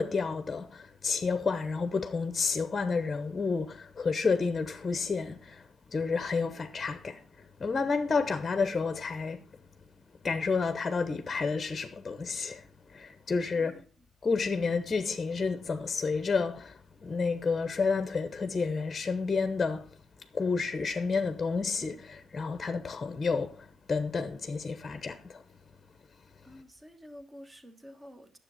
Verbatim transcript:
调的切换，然后不同奇幻的人物和设定的出现，就是很有反差感。慢慢到长大的时候才感受到它到底拍的是什么东西，就是故事里面的剧情是怎么随着那个摔断腿的特技演员身边的故事、身边的东西，然后他的朋友等等进行发展的。嗯，所以这个故事最后